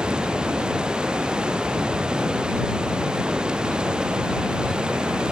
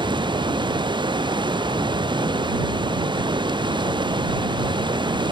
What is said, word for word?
(no speech)